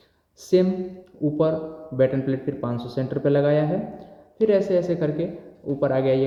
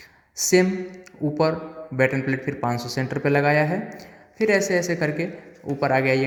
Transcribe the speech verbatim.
Same ऊपर baton plate फिर पाँच सौ सेंटर पे लगाया है। फिर ऐसे ऐसे करके ऊपर आ गया ये